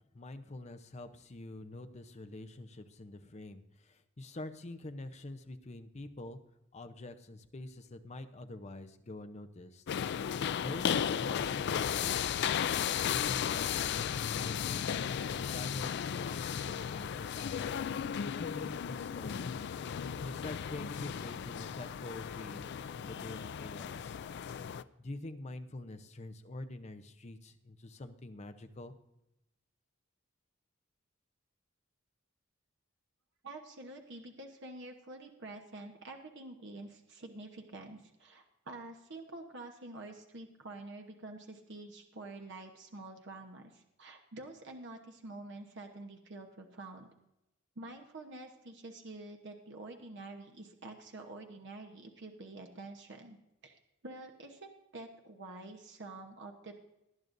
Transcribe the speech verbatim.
Mindfulness helps you notice relationships in the frame. You start seeing connections between people, objects, and spaces that might otherwise go unnoticed. Those connections become visible because you notice them rather than totally miss them. It's like creatively breaking a cut poetry in the daily chaos. Do you think mindfulness turns ordinary streets into something magical? Absolutely, because when you're fully present, everything gains significance. A simple crossing or street corner becomes a stage for life's small dramas. Those unnoticed moments suddenly feel profound. Mindfulness teaches you that the ordinary is extraordinary if you pay attention. Well, isn't that why some of the